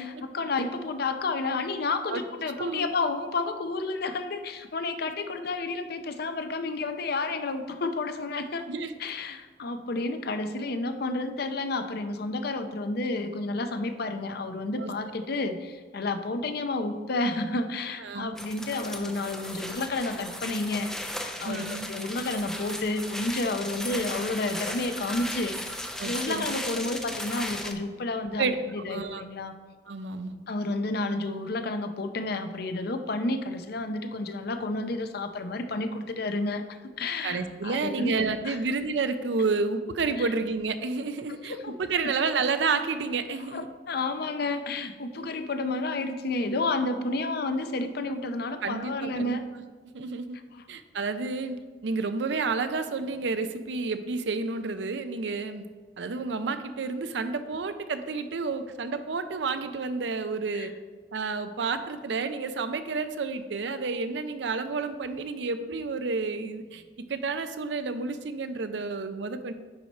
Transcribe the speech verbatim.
அக்கா நான் இப்ப போட்டேன். அக்கா என்ன அண்ணி நான் கொஞ்சம் போட்டேன். அச்சோ! போட்டியாப்பா உன் பங்குக்கு ஊர்லருந்து வந்து உன்னைய கட்டி குடுத்தா வெளியில போய் பேசாம இருக்காம இங்க வந்து யாரு எங்கள உப்பு போட சொன்னாங்க அப்படின்னு கடைசியில என்ன பண்றதுன்னு தெரியலங்க. அப்புறம் எங்க சொந்தக்காரர் ஒருத்தர் வந்து கொஞ்சம் நல்லா சமைப்பாருங்க. அவரு வந்து ஓ! சரி. பார்த்துட்டு, "நல்லா போட்டீங்கம்மா உப்ப" ஆ. அப்படின்ட்டு அவரு ஒரு நாலு, அஞ்சு உருளைக்கிழங்க கட் பண்ணீங்க. அவரு ம். கொஞ்சம் உருளைக்கிழங்க போட்டு, கொஞ்சம் அவரு வந்து அவரோட திறமைய காமிச்சு, ஒரு சரி. உருளைக்கிழங்க போடும்போது பார்த்தீங்கன்னா, அதுல கொஞ்சம் உப்பெல்லாம் வந்து உப்பு அடிபட்டு எடுக்கணும். இதாயிடும் ஆ. இல்லைங்களா? ஆமாமா. அவர் வந்து நாலு, அஞ்சு உருளைக்கிழங்க போட்டுங்க, அப்புறம் ஏதேதோ பண்ணி கடைசியில வந்துட்டு கொஞ்சம் நல்லா கொண்டு வந்து ஏதோ சாப்பிடுற மாரி பண்ணி குடுத்துட்டாருங்க. கடைசில அது நீங்க வந்து வந்து விருந்தினருக்கு உ உப்பு கறி போட்டிருக்கீங்க. உப்பு கறி நிலம நல்லா தான் ஆக்கிட்டீங்க. ஆமாங்க. உப்பு கறி போட்ட மாரி தான் ஆயிடுச்சுங்க. ஏதோ அந்த புண்ணியவான் வந்து சரி பண்ணி விட்டதுனால கண்டிப்பா, பரவால்லங்க. கண்டிப்பா. அதாவது நீங்க ரொம்பவே அழகா சொன்னீங்க ரெசிபி எப்படி செய்யணுன்றது. நீங்க அதாவது உங்க அம்மா கிட்ட இருந்து சண்ட போட்டு கத்துக்கிட்டு, ஒ சண்ட போட்டு வாங்கிட்டு வந்த ஒரு அ பாத்திரத்துல நீங்க சமைக்கிறேன்னு சொல்லிட்டு, அத என்ன நீங்க அலங்கோலம் பண்ணி நீங்க எப்படி ஒரு இக்கட்டான சூழ்நிலையில முழிச்சீங்கன்றத மொதற்கொண்டு